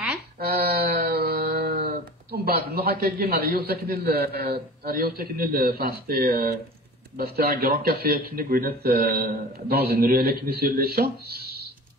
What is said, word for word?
ومن بعد نروح كاين ريو ساكن ريو ساكن فاستي بس تاع غران كافي كنا قلنا دون ان ريو كنا سير لي شون